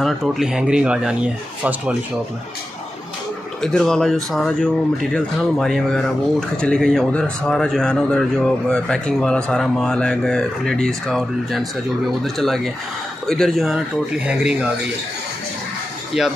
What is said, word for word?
ना टोटली हैंगरिंग आ जानी है फर्स्ट वाली शॉप में। तो इधर वाला जो सारा जो मटेरियल था ना अलमारियाँ वगैरह वो उठ के चली गई हैं उधर। सारा जो है ना उधर जो पैकिंग वाला सारा माल है लेडीज़ का और जेंट्स का जो भी उधर चला गया। तो इधर जो है ना टोटली हैंगरिंग आ गई है। या